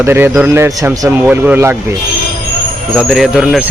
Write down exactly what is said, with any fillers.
যাদের এ ধরনের স্যামসাং মোবাইলগুলো লাগবে, যাদের এ ধরনের